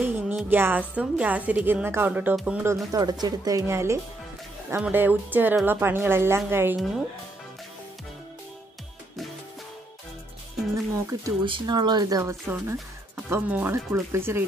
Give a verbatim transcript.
ഇനി ഗ്യാസും ഗ്യാസ് ഇരിക്കുന്ന കൗണ്ടർ ടോപ്പും കൂടെ ഒന്ന് തുടച്ചെടുത്തു കഴിഞ്ഞാൽ നമ്മുടെ ഉച്ചവരെയുള്ള പണികളെല്ലാം കഴിഞ്ഞു. ഇന്ന് മോൾക്ക് ട്യൂഷനുള്ള ഒരു ദിവസമാണ്. അപ്പം മോളെ കുളിപ്പിച്ച്